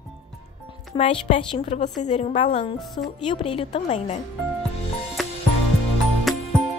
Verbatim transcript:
mais pertinho para vocês verem o balanço e o brilho também, né?